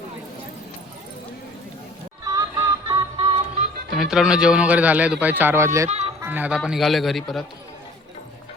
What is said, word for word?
तर मित्रांनो जेवण वगैरे झालंय, दुपारी चार वाजलेत आणि आता आपण निघालोय घरी परत.